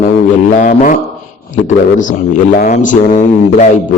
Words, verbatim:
எல்லாமா இருக்கிறவர் சுவாமி. எல்லாம் சிவனும் இன்றாய்